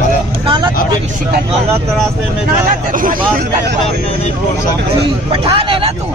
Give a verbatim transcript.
नाला नाला तराशे में नाला पठा लेना तू।